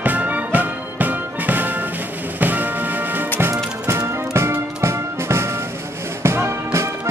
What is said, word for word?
(no speech)